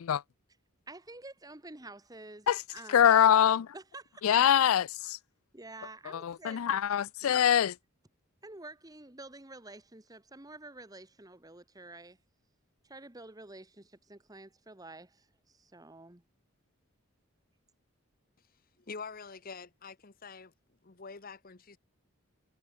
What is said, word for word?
I think it's open houses. Yes, um, girl. Yes. Yeah. Open houses. And working, building relationships. I'm more of a relational realtor. I try to build relationships and clients for life. So. You are really good. I can say way back when she